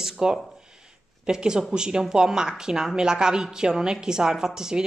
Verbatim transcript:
perché so cucire un po' a macchina, me la cavicchio, non è chissà, infatti si vede